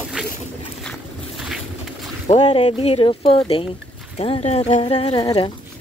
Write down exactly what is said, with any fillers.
What a beautiful day. Da, da, da, da, da, da.